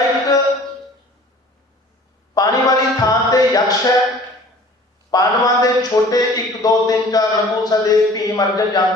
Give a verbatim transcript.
ਇੱਕ ਪਾਣੀ ਵਾਲੀ ਥਾਂ ਤੇ ਯਕਸ਼ ਹੈ। ਪਾਂਡਵਾਂ ਦੇ ਛੋਟੇ ਇੱਕ ਦੋ ਤਿੰਨ ਚਾਰ ਨਕੁਲ ਸਹਿਦੇਵ ਭੀਮ ਅਰਜਨ